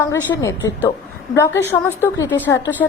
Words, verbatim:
কংগ্রেসের নেতৃত্ব। ব্লকের সমস্ত কৃতি ছাত্রছাত্রী